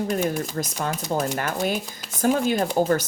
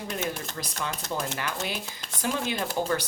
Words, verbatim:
really responsible in that way. Some of you have overstepped